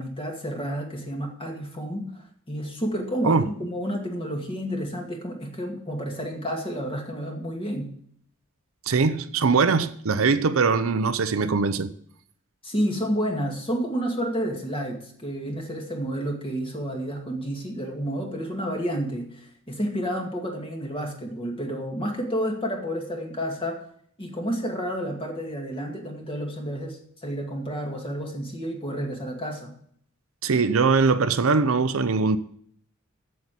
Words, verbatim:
mitad cerrada que se llama Adiphone y es súper cómodo, oh. como una tecnología interesante, es como, es que como para estar en casa y la verdad es que me va muy bien. Sí, son buenas, las he visto, pero no sé si me convencen. Sí, son buenas, son como una suerte de slides, que viene a ser este modelo que hizo Adidas con Yeezy de algún modo, pero es una variante. Está inspirada un poco también en el básquetbol, pero más que todo es para poder estar en casa y como es cerrado la parte de adelante, también te da la opción de a veces salir a comprar o hacer algo sencillo y poder regresar a casa. Sí, yo en lo personal no uso ningún